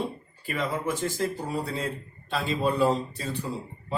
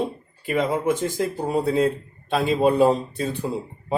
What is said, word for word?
কি ব্যবহার করছি? সেই পুরোনো দিনের টাঙ্গি বল্লম, তীর ধনুক।